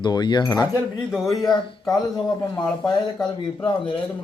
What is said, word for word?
ਦੋ ਹੀ ਆ ਹਨਾ? ਅੱਜ ਵੀ ਦੋ ਹੀ ਆ। ਕੱਲ ਸੋ ਆਪਾਂ ਮਾਲ ਪਾਇਆ ਤੇ ਕੱਲ ਵੀਰ ਭਰਾ ਹੁੰਦੇ ਰਹੇ ਤੇ